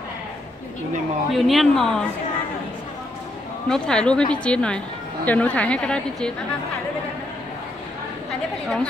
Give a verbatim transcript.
อยู่ในมออยู่เนี่ยมอนบถ่ายรูปให้พี่จี๊ดหน่อยเดี๋ยวหนูถ่ายให้ก็ได้พี่จี๊ดของ